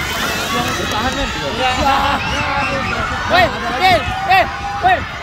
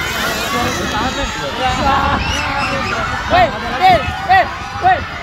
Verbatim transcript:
Woi, Til, Til, woi.